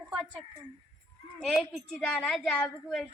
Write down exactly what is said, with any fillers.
ఏ పిచ్చిదానా జాబుకు వెళ్తే